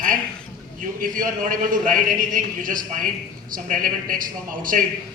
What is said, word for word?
And you, if you are not able to write anything, you just find some relevant text from outside